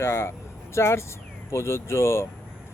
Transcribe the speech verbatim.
Charge প্রযোজ্য।